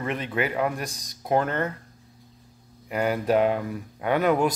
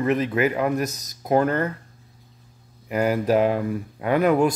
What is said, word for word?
really great on this corner, and um, I don't know, we'll